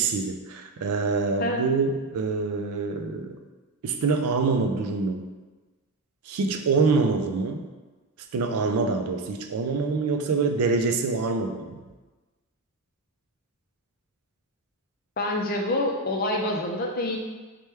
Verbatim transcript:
Eee, Evet. bu, eee, üstüne almama durumu hiç olmamalı mı? Üstüne alma daha doğrusu hiç olmamalı mı yoksa böyle derecesi var mı bunun? Bence bu olay bazında değil.